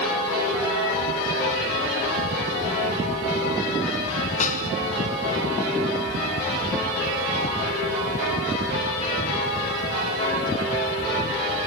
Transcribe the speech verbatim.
(no speech)